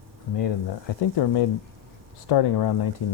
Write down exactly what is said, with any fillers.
made in the, I think they were made starting around nineteen